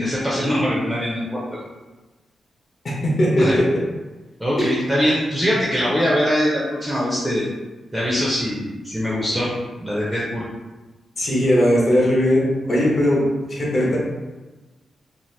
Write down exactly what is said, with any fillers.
Le sepas el nombre de nadie en el cuarto. Ok, está bien. Pues fíjate que la voy a ver ahí la próxima vez. Te, te aviso si, si me gustó la de Deadpool. Sí, la estaría re bien. Oye, pero fíjate, ahorita